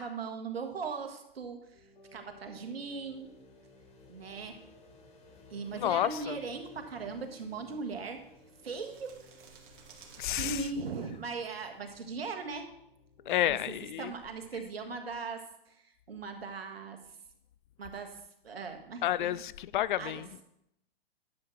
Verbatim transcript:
a mão no meu rosto, ficava atrás de mim, né? E, mas Nossa. ele era mulherengo pra caramba, tinha um monte de mulher, fake, e, mas, mas tinha dinheiro, né? É, aí... A anestesia é uma das, uma das, uma das uh, áreas que paga bem.